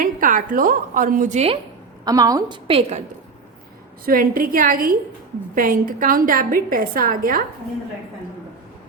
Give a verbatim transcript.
काट लो और मुझे अमाउंट पे कर दो। सो एंट्री क्या आ गई, बैंक अकाउंट डेबिट, पैसा आ गया